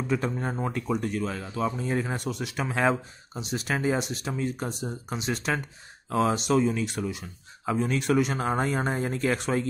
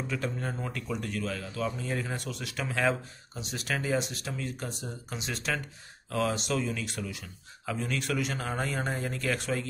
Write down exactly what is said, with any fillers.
Determinant not equal to zero आएगा। तो आपने ये लिखना है सो सिस्टम हैव कंसिस्टेंट या system is consistent so unique solution. अब यूनिक सोल्यूशन आना ही आना है, यानी कि एक्स वाई की